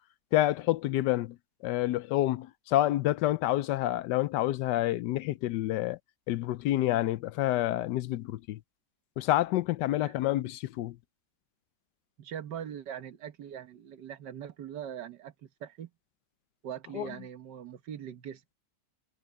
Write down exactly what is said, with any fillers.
ت تحط جبن، آآ لحوم، سواء ديّة لو أنت عاوزها لو أنت عاوزها ناحية ال البروتين يعني يبقى فيها نسبة بروتين، وساعات ممكن تعملها كمان بالseafood. أنت شايف بقى ال يعني الأكل يعني ال اللي إحنا بناكله ده يعني أكل صحّي، وأكل هو يعني م مفيد للجسم.